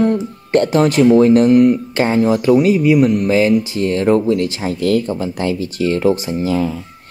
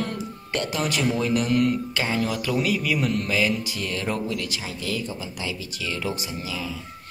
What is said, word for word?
แตะต้องจะมวยนึงการหยอดตรงนี้วิมันแมนจะโรควินิจฉัยเด็กกับบันไดวิจิโรคสัญญา